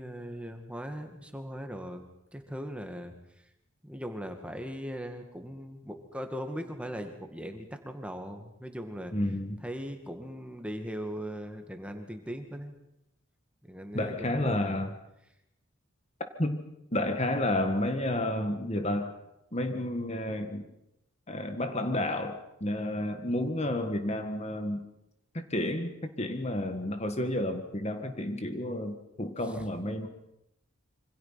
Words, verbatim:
Ờ, hóa số hóa rồi các thứ là nói chung là phải ờ, cũng một coi tôi không biết có phải là một dạng đi tắt đón đầu không, nói chung là Ừ. thấy cũng đi theo ờ, đàn anh tiên tiến quá đấy, đàn anh ờ, Đại khái trong nghề. là đại khái là mấy ờ, gì ta, mấy ờ, ờ, bác lãnh đạo ờ, muốn ờ, Việt Nam ờ, phát triển phát triển mà hồi xưa giờ là Việt Nam phát triển kiểu ờ, thủ công mà mấy